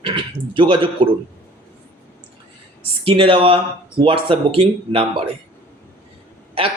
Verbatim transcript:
যোগাযোগ করুন স্ক্রিনে দেওয়া হোয়াটসঅ্যাপ বুকিং নাম্বারে।